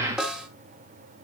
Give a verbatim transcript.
(no speech)